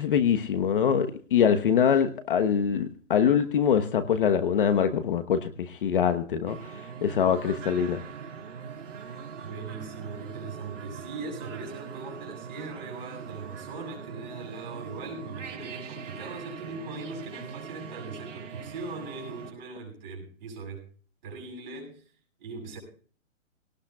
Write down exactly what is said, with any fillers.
Es bellísimo, ¿no? Y al final, al, al último está pues la laguna de Marca Pumacocha, que es gigante, ¿no? Esa agua cristalina. Buenísimo, interesante. Sí, eso, parece los juegos de la sierra, igual, del Amazonas, que tienen al lado, igual, me imagino que es complicado hacer turismo ahí porque no es fácil establecer construcciones, y mucho menos el, el piso es terrible, y se